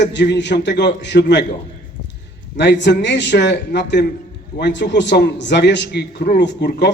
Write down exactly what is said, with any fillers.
dziewięćdziesiątego siódmego. Najcenniejsze na tym łańcuchu są zawieszki królów kurkowych.